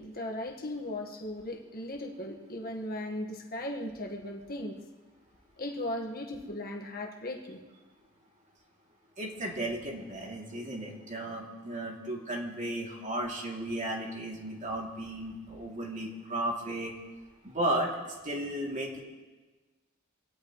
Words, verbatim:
The writing was so ly- lyrical, even when describing terrible things. It was beautiful and heartbreaking. It's a delicate balance, isn't it? Uh, uh, to convey harsh realities without being overly graphic, but still make